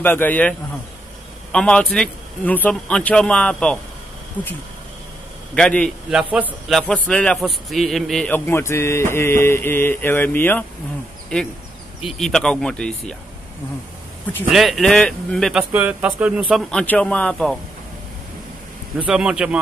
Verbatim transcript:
Bagaille. En Martinique, nous sommes entièrement à part. Regardez, la force, la force, la force est augmentée et R M I, et il n'est pas augmenté ici. Les, les, mais parce que, parce que nous sommes entièrement à part. Nous sommes entièrement